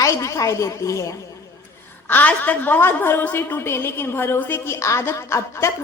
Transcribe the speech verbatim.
दिखाई देती है। आज तक बहुत भरोसे टूटे, लेकिन भरोसे की आदत अब तक